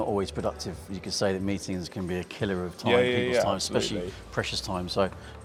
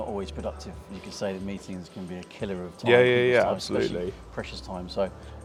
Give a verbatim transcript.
Not always productive. You could say that meetings can be a killer of time, yeah, yeah, people's yeah, time, especially precious time. So